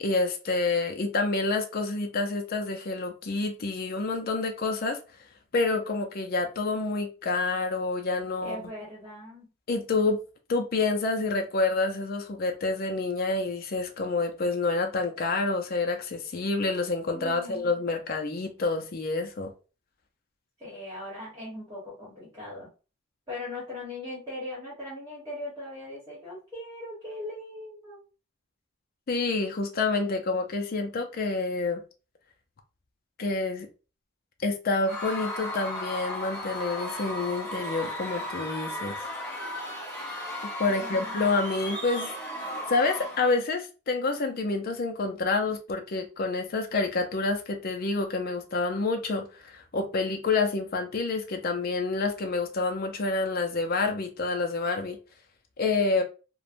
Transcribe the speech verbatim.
Y este, y también las cositas estas de Hello Kitty y un montón de cosas, pero como que ya todo muy caro, ya Es no. verdad. Y tú, tú piensas y recuerdas esos juguetes de niña y dices como de pues no era tan caro, o sea, era accesible, los encontrabas en Ujú. los mercaditos y eso. Sí, ahora es un poco complicado. Pero nuestro niño interior, nuestra niña interior todavía dice, yo quiero, qué lindo. Sí, justamente, como que siento que, que está bonito también mantener ese niño interior, como tú dices. Por ejemplo, a mí, pues, ¿sabes? A veces tengo sentimientos encontrados porque con estas caricaturas que te digo que me gustaban mucho, o películas infantiles, que también las que me gustaban mucho eran las de Barbie, todas las de Barbie. Eh,